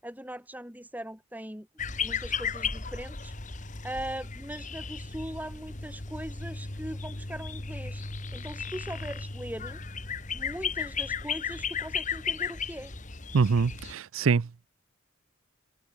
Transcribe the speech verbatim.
A do Norte já me disseram que tem muitas coisas diferentes, uh, mas na do Sul há muitas coisas que vão buscar o inglês. Então, se tu souberes ler, muitas das coisas tu consegues entender o que é. Uhum. Sim.